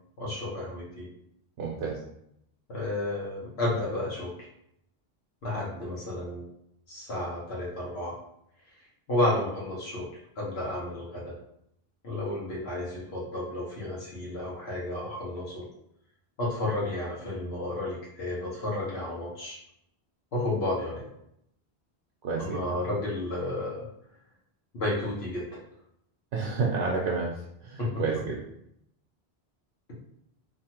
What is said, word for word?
وأشرب قهوتي. ممتاز. آآ أبدأ بقى شغل لحد مثلًا الساعة تلاتة، أربعة وبعد ما أخلّص شغل أبدأ أعمل الغدا، لو البيت عايز يتوضّب، لو في غسيل أو حاجة أخلّصه، أتفرّج لي على فيلم، أقرا لي كتاب، أتفرّج لي على ماتش وآخُد بعضي وأنام. كويس جدًا. أنا راجل آه، بيتوتي جدًا. أنا كمان. كويس جدًا.